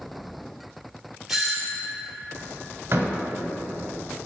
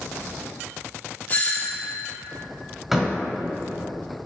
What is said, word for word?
(no speech)